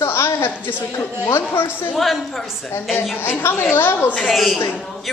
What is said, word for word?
So I have to just recruit one person? One person. And, then, and, you and how many levels is this thing?